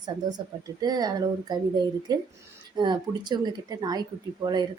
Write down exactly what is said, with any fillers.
சந்தோஷப்பட்டுட்டு அதில் ஒரு கவிதை இருக்குது, பிடிச்சவங்க கிட்ட நாய்க்குட்டி போல் இருக்க